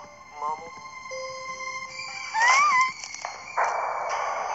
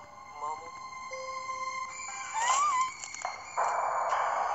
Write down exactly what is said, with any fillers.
Mama.